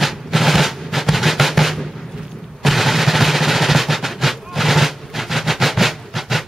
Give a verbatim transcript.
(no speech)